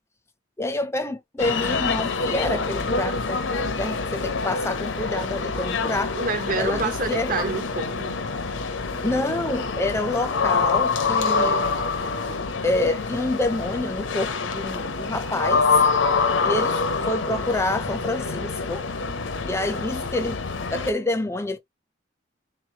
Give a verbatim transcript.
E aí eu perguntei à minha irmã o que era aquele buraco dentro, né? Você tem que passar com cuidado ali, tem um buraco. Vai ver, não passa detalhe no corpo. Não, era o local que é, tinha um demônio no corpo do, do rapaz. E ele foi procurar São Francisco. E aí disse que ele, aquele demônio